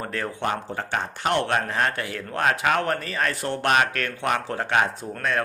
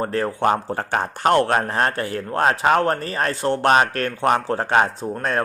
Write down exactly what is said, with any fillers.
โมเดลความกดอากาศเท่ากันนะฮะจะเห็นว่าเช้าวันนี้ไอโซบาร์เกณฑ์ความกดอากาศสูงใน